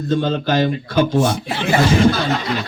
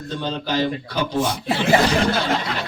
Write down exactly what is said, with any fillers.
मला कायम खपवा.